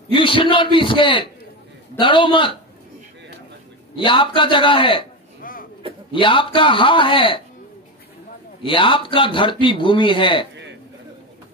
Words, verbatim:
You should not be scared. डरो मत, ये आपका जगह है, ये आपका हाँ है, ये आपका धरती भूमि है।